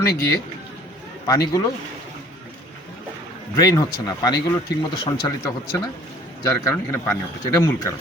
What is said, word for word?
গিয়ে পানিগুলো ড্রেন হচ্ছে না, পানিগুলো ঠিকমতো সঞ্চালিত হচ্ছে না, যার কারণে এখানে পানি উঠেছে। এটা মূল কারণ।